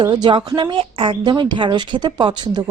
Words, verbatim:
যখন আমি একদমই ঢ্যাঁড়স খেতে পছন্দ